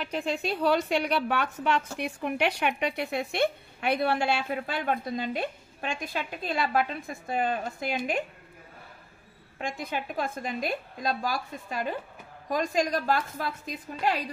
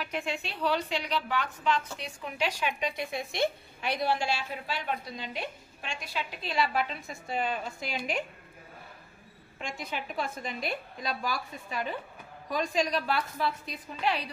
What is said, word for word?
వచ్చేసేసి హోల్సేల్ గా box box తీసుకుంటే షర్ట్ వచ్చేసేసి ఐదు వందల యాభై రూపాయలు పడుతుందండి. ప్రతి షర్ట్కి ఇలా బటన్స్ వస్తాయండి, ప్రతి షర్ట్కి వస్తుందండి, ఇలా బాక్స్ ఇస్తాడు. హోల్సేల్ గా బాక్స్ బాక్స్ తీసుకుంటే ఐదు